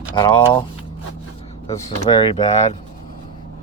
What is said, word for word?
at all. This is very bad.